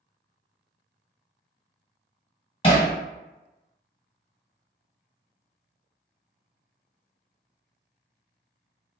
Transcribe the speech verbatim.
(no speech)